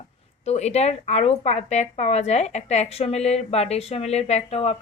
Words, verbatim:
তো এটার আরও প্যাক পাওয়া যায়, একটা একশো এম এল এর বা দেড়শো এম এল এর প্যাকটাও